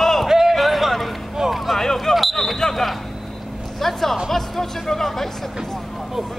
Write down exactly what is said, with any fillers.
Oh, ma io che ho fatto, gioca! Senza, ma sto c'è giocando, ma che sei?